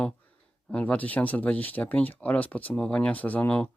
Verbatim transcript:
dwa tysiące dwudziestego piątego oraz podsumowania sezonu